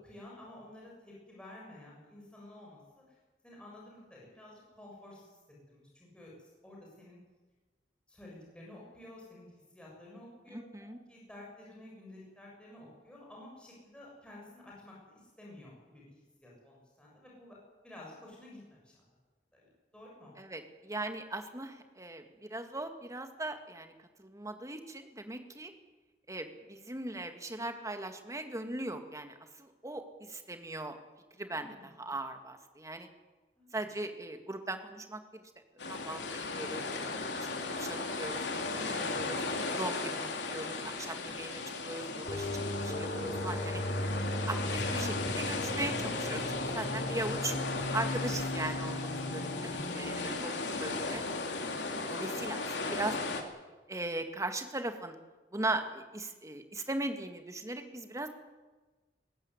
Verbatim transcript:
Uyan ama onlara tepki vermeyen bir insanın olması seni anladığım kadarıyla birazcık konforsuz hissettirmiş. Çünkü s orada senin söylediklerini okuyor, senin hissiyatlarını Hı okuyor, hı. ki dertlerini, gündelik dertlerini okuyor ama bir şekilde kendisini açmak da istemiyor gibi bir hissiyat olmuş sende ve bu be birazcık hoşuna gitmemiş anladığım kadarıyla. Doğru mu? Evet, yani, aslında, h eee, biraz o, biraz da, yani, katılmadığı için demek ki, eee, bizimle bir şeyler paylaşmaya gönlü yok. Yani, asıl o istemiyor fikri bende daha Hımm. ağır bastı. Yani, sadece, eee, gruptan konuşmak değil, işte, kahvaltı ediyoruz, işte, buluşalım diyoruz, piknik yapıyoruz, doğum gününe gidiyoruz, akşam yemeğine çıkıyoruz, yılbaşı çekilişi yapıyoruz falan. Hani, aktif bir şekilde görüşmeye çalışıyoruz. Çünkü zaten bir avuç arkadaşız, yani, olduğumuz bölümde, eee, olduğumuz bölgede. Dolayısıyla aslında biraz, eee, karşı tarafın buna i is eee, istemediğini düşünerek biz biraz